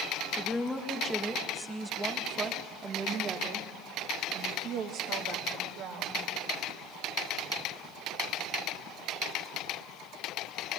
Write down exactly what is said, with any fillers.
The groom of the gibbet seized one foot and then the other, and the heels fell back to the ground.